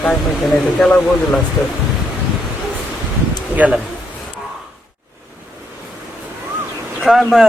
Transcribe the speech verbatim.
काय माहिती नाही तर त्याला बोललेलं असतं. गेला काय